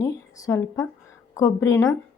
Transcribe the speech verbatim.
ಸ್ವಲ್ಪ ಕೊಬ್ಬರಿನ